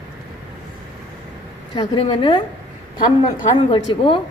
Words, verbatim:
자, 그러면은 반, 반은 걸치고